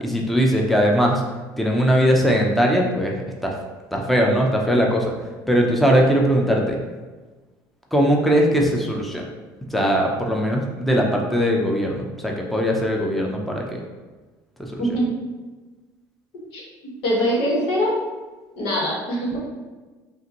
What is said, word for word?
Y si tú dices que además tienen una vida sedentaria, pues está, está feo, ¿no? Está fea la cosa. Pero entonces ahora quiero preguntarte, ¿cómo crees que se soluciona? O sea, por lo menos de la parte del gobierno. O sea, ¿qué podría hacer el gobierno para que se solucione? Te soy sincera, nada.